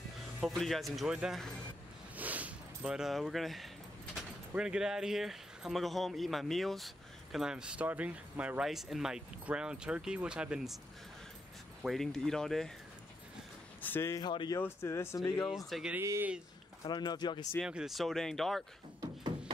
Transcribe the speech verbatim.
Hopefully you guys enjoyed that. But uh, we're gonna we're gonna get out of here. I'm gonna go home, eat my meals, because I am starving. My rice and my ground turkey, which I've been waiting to eat all day. Say adios to this amigo. Take it easy. I don't know if y'all can see him because it's so dang dark.